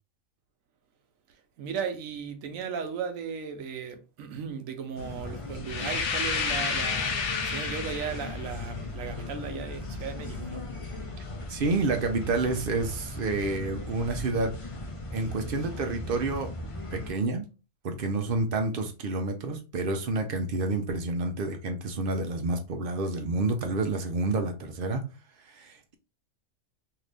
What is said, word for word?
Mira, y tenía la duda de, de, de como los lugares, cuál es la, la, si no me equivoco, allá la, la, la capital de allá de Ciudad de México, ¿no? Sí, la capital es, es eh, una ciudad en cuestión de territorio pequeña, porque no son tantos kilómetros, pero es una cantidad impresionante de gente, es una de las más pobladas del mundo, tal vez la segunda o la tercera.